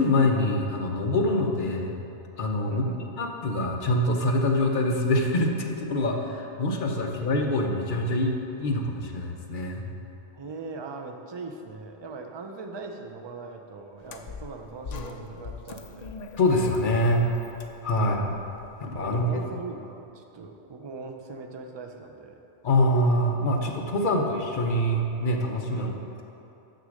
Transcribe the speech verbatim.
前にあの登るので、あのルーティンアップがちゃんとされた状態で滑れるっていうところが、もしかしたらキャラ予防にめちゃめちゃいい、いいのかもしれないですね。へえ、あーめっちゃいいですね。やっぱり安全第一に登らないと、いや、そんなの楽しいことになっちゃうので。そうですよね。はい。やっぱあの、映像がちょっと僕も温泉めちゃめちゃ大好きなんで。ああ、まあちょっと登山と一緒にね、楽しむの